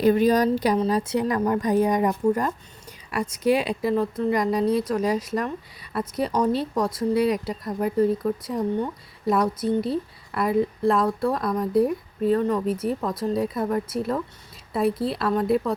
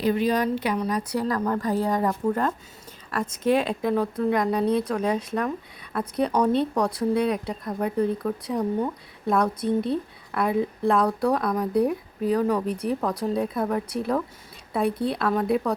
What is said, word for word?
Everyone, কেমন আছেন আমার ভাইয়া আর আপুরা? আজকে একটা নতুন রান্না নিয়ে চলে আসলাম। আজকে অনেক পছন্দের একটা খাবার তৈরি করছে আম্মু, লাউ চিংড়ি। আর লাউ তো আমাদের প্রিয় নবীজির পছন্দের খাবার ছিল, তাই কি আমাদের